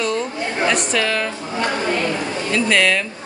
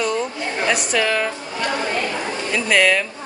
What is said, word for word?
Esther and him.